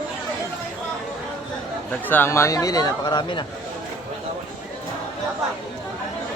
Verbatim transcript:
Dagsa ang mamimili, napakarami na.